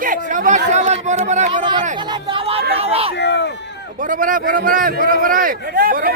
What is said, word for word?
शाबाश शाबाश बरोबर आहे बरोबर आहे बरोबर आहे बरोबर आहे बरोबर आहे बरोबर